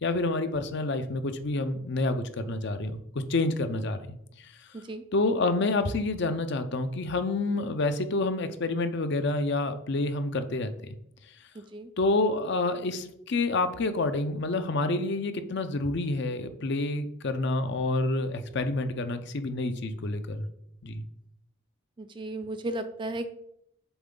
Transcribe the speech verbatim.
या फिर हमारी पर्सनल लाइफ में कुछ भी हम नया कुछ करना चाह रहे हो, कुछ चेंज करना चाह रहे हैं। जी। तो अ, मैं आपसे ये जानना चाहता हूँ कि हम वैसे तो हम एक्सपेरिमेंट वगैरह या प्ले हम करते रहते हैं। जी। तो अ, इसके आपके अकॉर्डिंग मतलब हमारे लिए ये कितना ज़रूरी है प्ले करना और एक्सपेरिमेंट करना किसी भी नई चीज़ को लेकर? जी। जी, मुझे लगता है